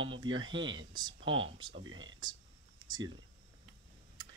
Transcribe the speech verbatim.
palm of your hands, palms of your hands. Excuse me.